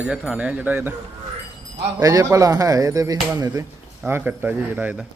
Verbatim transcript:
ਜੇ ਥਾਣੇ ਜਿਹੜਾ ਇਹਦਾ ਅਜੇ ਭਲਾ ਹੈ ਇਹਦੇ ਵੀ ਹਵਾਨੇ ਤੇ ਆਹ ਕੱਟਾ ਜੀ ਜਿਹੜਾ ਇਹਦਾ